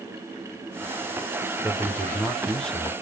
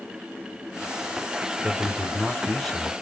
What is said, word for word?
Dat moet dus nacht mis zijn.